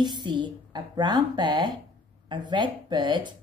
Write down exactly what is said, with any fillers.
We see a brown bear, a red bird,